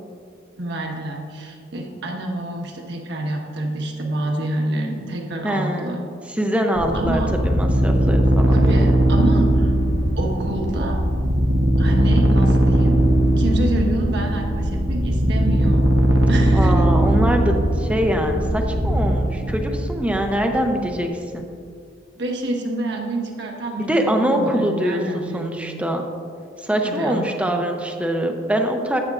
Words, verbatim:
Verdiler. Eee, annem babam, işte, tekrar yaptırdı, işte, bazı yerlerini tekrar He, aldılar sizden aldılar ama tabii masrafları falan. Tabii ama okulda, hani, nasıl diyeyim, kimse çocuğunu benden arkadaş etmek istemiyor. A! Onlar da şey, yani, saçma olmuş. Çocuksun ya, nereden bileceksin? beş yaşında yangın çıkartan Bir bir de çocuk var anaokulu diyorsun yani. sonuçta. Saçma olmuş Evet. davranışları. Ben o tak